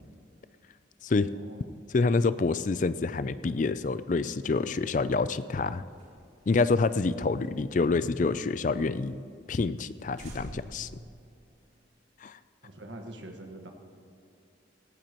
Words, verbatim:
所以，所以他那时候博士甚至还没毕业的时候，瑞士就有学校邀请他，应该说他自己投履历，就瑞士就有学校愿意聘请他去当讲师。所以他还是学生就当。